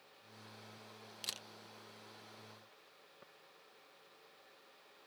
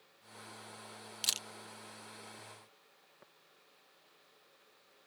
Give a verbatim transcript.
(no speech)